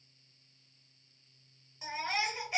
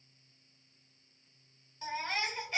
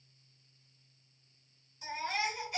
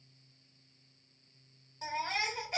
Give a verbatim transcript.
(no speech)